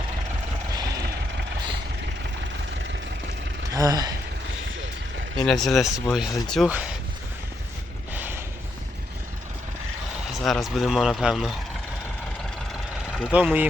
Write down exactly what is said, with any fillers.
І не взяли з собою ланцюг. Зараз будемо, напевно, додому їхати.